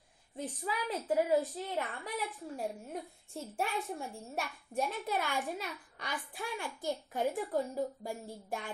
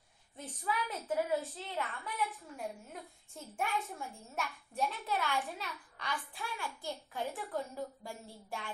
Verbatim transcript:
ವಿಶ್ವಾಮಿತ್ರ ಋಷಿ ರಾಮಲಕ್ಷ್ಮಣರನ್ನು ಸಿದ್ಧಾಶ್ರಮದಿಂದ ಜನಕರಾಜನ ಆಸ್ಥಾನಕ್ಕೆ ಕರೆದುಕೊಂಡು ಬಂದಿದ್ದಾರೆ.